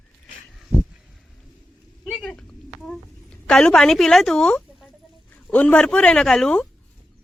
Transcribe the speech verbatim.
कालू पाणी पिलं तू? ऊन भरपूर आहे ना कालू?